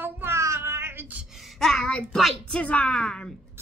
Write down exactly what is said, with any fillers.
so much. I bite his arm.